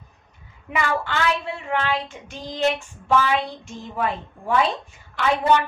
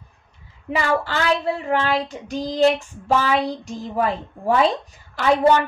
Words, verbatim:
Now I will write dx by dy. Why? I want